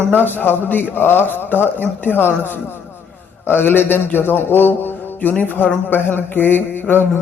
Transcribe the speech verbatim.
ਸੁਣਨਾ ਸਭ ਦੀ ਆਸ ਦਾ ਇਮਤਿਹਾਨ ਸੀ। ਅਗਲੇ ਦਿਨ ਜਦੋਂ ਉਹ ਯੂਨੀਫਾਰਮ ਪਹਿਨ ਕੇ